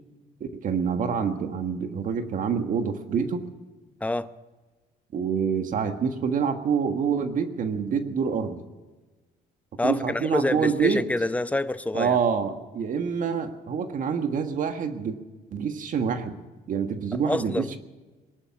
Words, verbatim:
كان عباره عن عن الراجل كان عامل اوضه في بيته، اه. وساعات ندخل نلعب جوه جوه البيت. كان البيت دور ارضي، اه، فكنا فكان ساعات عامله نلعب زي جوه بلاي ستيشن كده، البيت. زي سايبر صغير. اه، يا اما هو كان عنده جهاز واحد بلاي ستيشن واحد، يعني تلفزيون واحد بلاي اصلا. ستيشن.